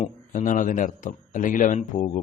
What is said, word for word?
എന്നാണ് അതിൻ്റെ അർത്ഥം, അല്ലെങ്കിൽ അവൻ പോകും.